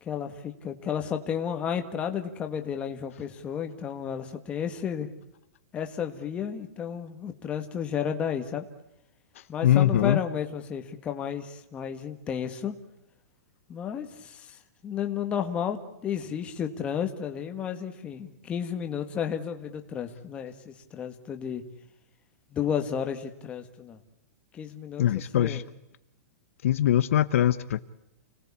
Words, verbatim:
que ela fica, que ela só tem uma, a entrada de Cabedelo lá em João Pessoa, então ela só tem esse, essa via, então o trânsito gera daí, sabe? Mas só no uhum. verão mesmo, assim, fica mais, mais intenso. Mas no, no normal existe o trânsito ali, mas enfim, quinze minutos é resolvido o trânsito, né? Esses trânsito de duas horas de trânsito, não. quinze minutos. Não, isso você... quinze minutos não é trânsito, pra...